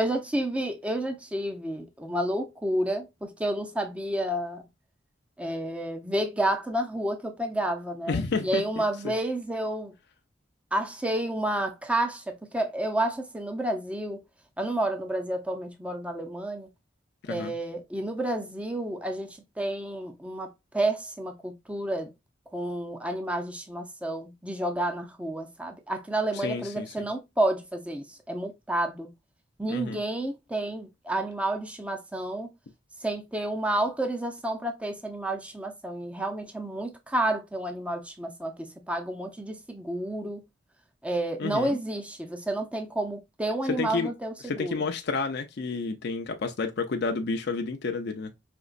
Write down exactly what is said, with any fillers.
Eu já tive, eu já tive uma loucura, porque eu não sabia é, ver gato na rua que eu pegava, né? E aí uma Sim. vez eu achei uma caixa, porque eu acho assim, no Brasil, eu não moro no Brasil atualmente, eu moro na Alemanha, Aham. é, e no Brasil a gente tem uma péssima cultura com animais de estimação, de jogar na rua, sabe? Aqui na Alemanha, Sim, por sim, exemplo, você sim. não pode fazer isso, é multado. Uhum. Ninguém tem animal de estimação sem ter uma autorização para ter esse animal de estimação. E realmente é muito caro ter um animal de estimação aqui. Você paga um monte de seguro. É, não Uhum. existe. Você não tem como ter um Você tem animal e não que, ter um você tem que seguro. mostrar, né, que tem capacidade pra cuidar do bicho a vida inteira dele, né?